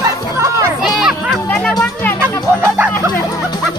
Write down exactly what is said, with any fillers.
Kasi dalawang yan, nakapulutan.